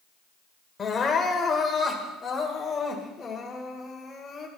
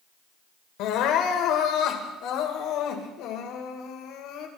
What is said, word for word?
(no speech)